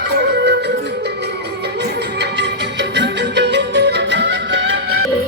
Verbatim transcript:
(no speech)